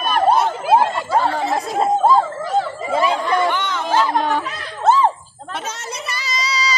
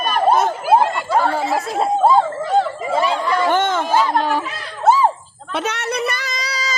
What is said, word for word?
Ano na sila? Diretso. Ano? Padalo na!